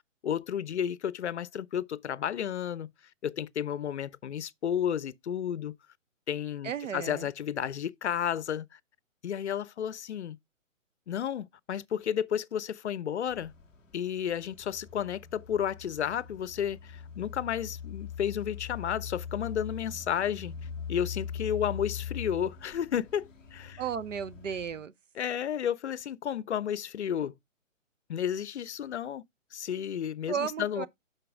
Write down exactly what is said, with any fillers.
Outro dia aí que eu tiver mais tranquilo, tô trabalhando, eu tenho que ter meu momento com minha esposa e tudo, tem que fazer as Aham. atividades de casa. E aí ela falou assim: "Não, mas porque depois que você foi embora, e a gente só se conecta por WhatsApp, você nunca mais fez um videochamada, só fica mandando mensagem, e eu sinto que o amor esfriou". Oh, meu Deus. É, eu falei assim: "Como que o amor esfriou? Não existe isso não, se mesmo Como que o estando